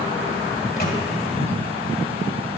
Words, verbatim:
(no speech)